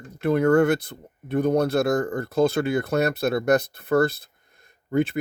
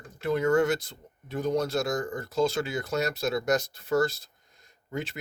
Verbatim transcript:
doing your rivets, do the ones that are, are closer to your clamps that are best first. Reach